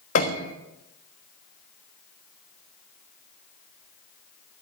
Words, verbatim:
(no speech)